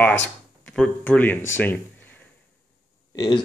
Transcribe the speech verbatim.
Ah, it's a br brilliant scene. It is